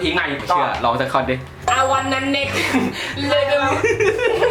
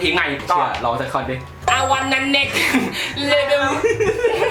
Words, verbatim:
เพลงใหม่ก็ลองสักคอนดิอาวันนั้นเน็กเลย